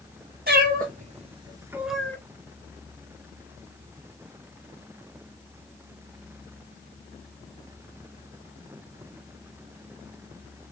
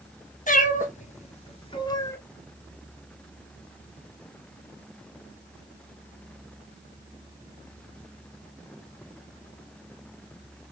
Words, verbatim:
(no speech)